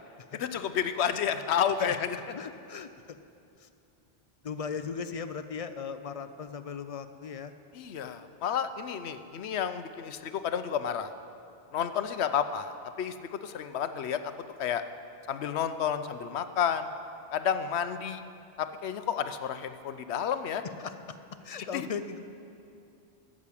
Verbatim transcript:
Itu cukup diriku aja yang tahu kayaknya. Tuh bahaya juga sih ya berarti ya uh, maraton sampai lupa waktu ya. Iya, malah ini ini ini yang bikin istriku kadang juga marah. Nonton sih nggak apa-apa, tapi istriku tuh sering banget ngelihat aku tuh kayak sambil nonton, sambil makan, kadang mandi, tapi kayaknya kok ada suara handphone di dalam ya. Jadi